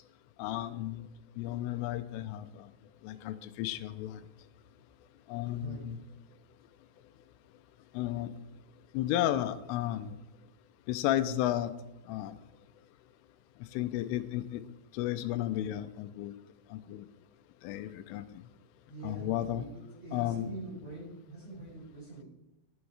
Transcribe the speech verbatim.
Um, the only light I have, uh, like artificial light. Um, uh, Modella, um, besides that, uh, I think it, it, it, it, today is gonna be a, a good a good day regarding uh, weather. Um,